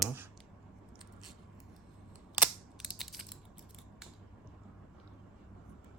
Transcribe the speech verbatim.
taraf.